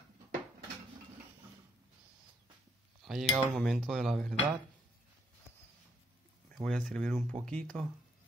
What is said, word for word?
Ha llegado el momento de la verdad. Me voy a servir un poquito.